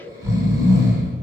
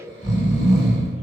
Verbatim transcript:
(no speech)